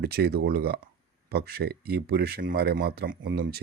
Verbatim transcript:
ചെയ്തുകൊള്ളുക. പക്ഷേ ഈ പുരുഷന്മാരെ മാത്രം ഒന്നും